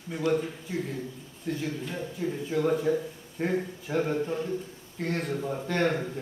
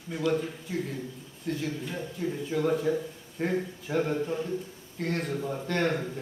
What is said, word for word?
미와 지게 지지도 제 제가 제 제가 또 띵해서 봐 땡을